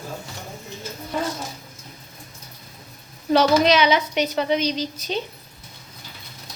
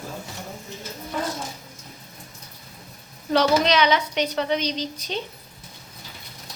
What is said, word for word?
লবঙ্গে এলাচ তেজপাতা দিয়ে দিচ্ছি।